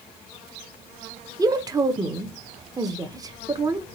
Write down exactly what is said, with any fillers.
You have told me, as yet, but one